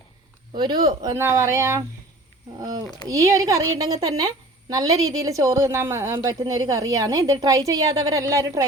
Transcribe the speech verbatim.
ഒരു എന്താ പറയുക, ഈ ഒരു കറി ഉണ്ടെങ്കിൽ തന്നെ നല്ല രീതിയിൽ ചോറ് തിന്നാൻ പറ്റുന്ന ഒരു കറിയാണ്. ഇത് ട്രൈ ചെയ്യാത്തവരെല്ലാവരും ട്രൈ